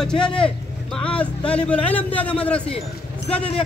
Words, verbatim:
چیرې معاذ طالب العلم دی د مدرسې زه د